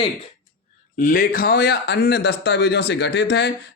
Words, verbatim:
एक लेखाओं या अन्य दस्तावेजों से गठित है